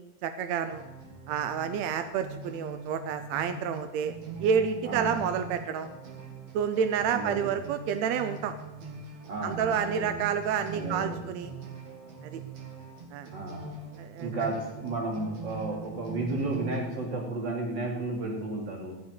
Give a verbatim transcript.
చక్కగాను ఆహ్, అవన్నీ ఏర్పరుచుకుని ఒక చోట సాయంత్రం అవుతే ఏడుకి అలా మొదలుపెట్టడం. తొమ్మిదిన్నర, పది వరకు కిందనే ఉంటాం. ఆ! అందులో అన్ని రకాలుగా అన్నీ కాల్చుకుని అది. ఆ! ఆహ్, ఇంకా మనం ఆహ్, ఒక వీధుల్లో వినాయక చవితి అప్పుడు గాని వినాయకుడిని పెడుతూ ఉంటారు.